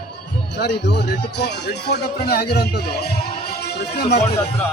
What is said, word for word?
Sir ಇದು red fort red fort ಹತ್ರನೇ ಆಗಿರೋಂಥದ್ದು ಪ್ರಶ್ನೆ ಮಾಡ್ತಾರೆ.